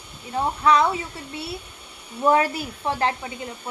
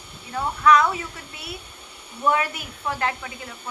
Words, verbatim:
you know how you could be worthy for that particular person.